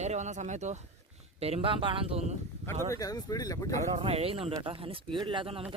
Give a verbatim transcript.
കയറി വന്ന സമയത്തോ പെരുമ്പാമ്പാണെന്ന് തോന്നുന്നു. അവിടെ ഒരെണ്ണം എഴയുന്നുണ്ട് കേട്ടോ. അതിന് സ്പീഡില്ലാത്തതുകൊണ്ട് നമുക്ക്